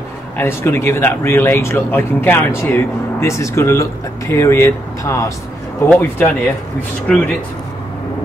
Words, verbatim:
and it's going to give it that real age look. I can guarantee you this is going to look a period past. But what we've done here, we've screwed it